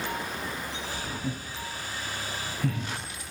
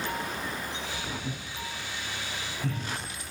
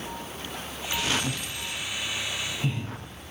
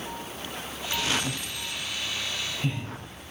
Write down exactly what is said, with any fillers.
(no speech)